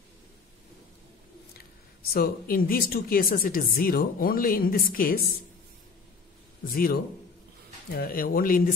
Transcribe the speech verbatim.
So in these two cases it is zero. Only in this case zero. Uh, only in this